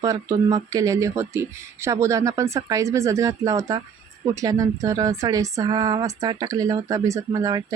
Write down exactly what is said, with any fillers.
परतून मग केलेली होती. साबुदाणा पण सकाळीच भिजत घातला होता. उठल्यानंतर साडेसहा वाजता टाकलेला होता भिजत. मला वाटतं